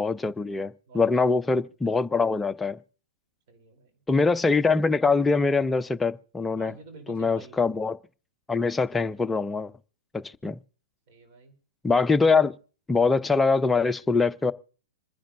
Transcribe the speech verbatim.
बहुत जरूरी है, वरना वो फिर बहुत बड़ा हो जाता है। सही है भाई। तो मेरा सही टाइम पे निकाल दिया मेरे अंदर से डर उन्होंने। हाँ ये तो तो बिल्कुल मैं सही है। उसका बहुत हमेशा थैंकफुल रहूंगा, सच में। सही है भाई। बाकी तो यार बहुत अच्छा लगा तुम्हारे स्कूल लाइफ के